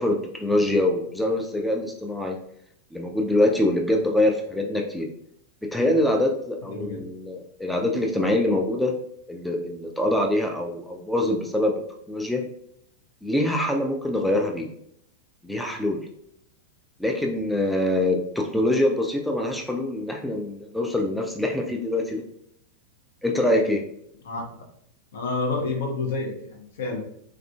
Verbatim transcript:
التكنولوجيا وبسبب الذكاء الاصطناعي اللي موجود دلوقتي واللي بجد غير في حاجاتنا كتير، بيتهيألي العادات او ال- العادات الاجتماعيه اللي موجوده اللي اللي اتقضى عليها او او باظت بسبب التكنولوجيا ليها حل ممكن نغيرها بيه، ليها حلول. لكن آه، التكنولوجيا البسيطه ملهاش حلول ان احنا نوصل لنفس اللي احنا فيه دلوقتي ده. انت رايك ايه؟ عارفة. انا رأيي برضو زيك يعني فعلا.